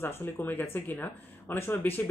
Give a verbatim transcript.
আসলে কমে গেছে কিনা। অনেক সময় বেশি